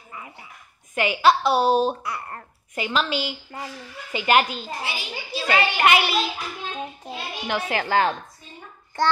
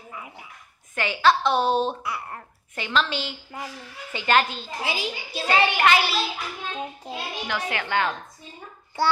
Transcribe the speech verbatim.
Say uh-oh. Uh-oh. Say mommy. Mommy. Say daddy. Ready? Get say ready. Kylie. Okay. No, say it loud.